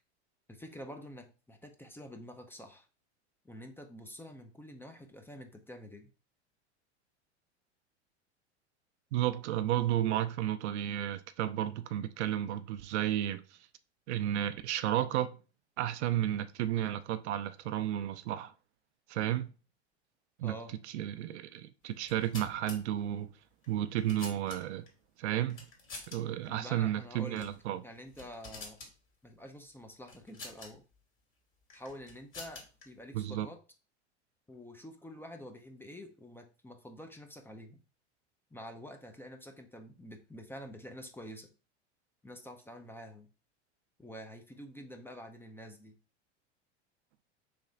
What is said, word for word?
الفكرة برضو انك محتاج تحسبها بدماغك صح، وان انت تبص لها من كل النواحي وتبقى فاهم انت بتعمل ايه. بالظبط، برضو معاك في النقطة دي. الكتاب برضو كان بيتكلم برضو إزاي إن الشراكة أحسن من إنك تبني علاقات على الاحترام والمصلحة. فاهم؟ إنك اه. تتش... تتشارك مع حد و... وتبنوا، فاهم؟ ما أحسن من انا إنك انا تبني هقول لك علاقات. يعني انت ما تبقاش باصص لمصلحتك انت الاول، حاول ان انت يبقى ليك بالظبط. صداقات، وشوف كل واحد هو بيحب ايه وما ت- ما تفضلش نفسك عليهم. مع الوقت هتلاقي نفسك انت بت- فعلا بتلاقي ناس كويسة، ناس تعرف تتعامل معاهم، وهيفيدوك جدا بقى بعدين الناس دي.